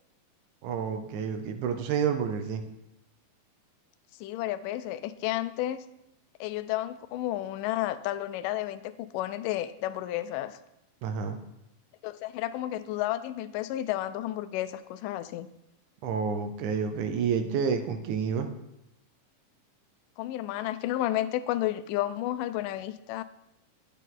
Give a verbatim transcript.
Ok, ok, pero tú se has ido al Burger King. Sí, varias veces. Es que antes ellos daban como una talonera de veinte cupones de, de hamburguesas. Ajá. Entonces era como que tú dabas diez mil pesos y te daban dos hamburguesas, cosas así. Ok, ok. ¿Y este con quién iba? Con mi hermana, es que normalmente cuando íbamos al Buenavista